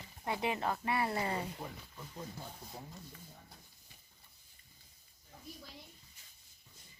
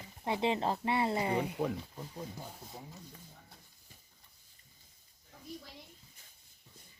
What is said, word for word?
ไปเดินออกหน้าเลยพ่นพ่นพ่นหอดกระป๋องนั่นด้วย